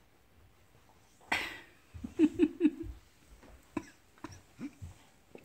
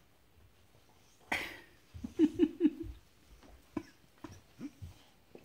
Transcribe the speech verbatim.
(no speech)